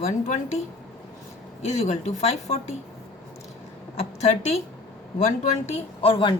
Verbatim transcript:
one twenty is equal to five forty. अब thirty, one twenty और one